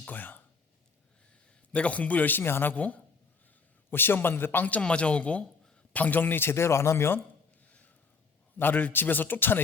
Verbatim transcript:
거야. 내가 공부 열심히 안 하고 뭐 시험 봤는데 빵점 맞아오고 방 정리 제대로 안 하면 나를 집에서 쫓아내